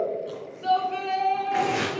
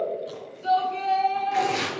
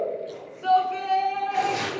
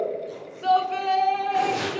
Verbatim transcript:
(no speech)